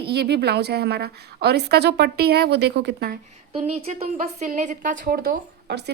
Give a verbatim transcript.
ये भी ब्लाउज है हमारा। और इसका जो पट्टी है वो देखो कितना है। तो नीचे तुम बस सिलने जितना छोड़ दो और